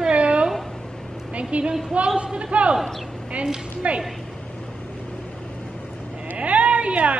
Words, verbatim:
Through and keep him close to the cone and straight. There you are.